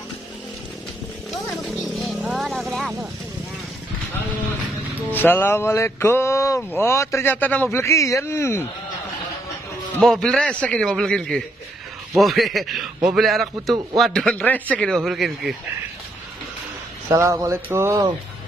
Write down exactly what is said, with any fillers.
Assalamualaikum. Oh, ternyata ada mobil kian. Mobil resek ini mobil kian ki. Mobil mobil anak putu wadon resek ini mobil kian ki. Assalamualaikum.